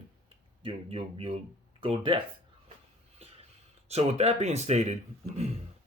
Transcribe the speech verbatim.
you you you'll go deaf. So with that being stated,